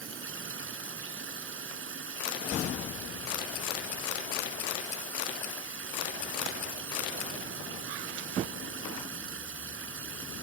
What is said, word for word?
(no speech)